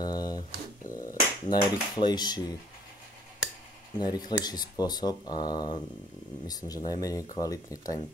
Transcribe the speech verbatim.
najrýchlejší najrýchlejší spôsob a myslím, že najmenej kvalitný tank